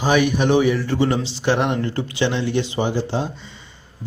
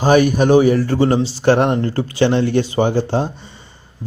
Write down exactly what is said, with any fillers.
Hi hello ಎಲ್ರಿಗೂ ನಮಸ್ಕಾರ. ನನ್ನ ಯೂಟ್ಯೂಬ್ ಚಾನಲ್ಗೆ ಸ್ವಾಗತ.